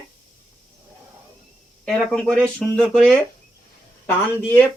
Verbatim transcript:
এরকম করে সুন্দর করে টান দিয়ে